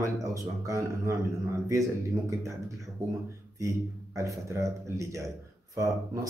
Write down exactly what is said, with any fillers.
أو سواء كان أنواع من أنواع الفيزا اللي ممكن تحدد الحكومة في الفترات اللي جاية. فنص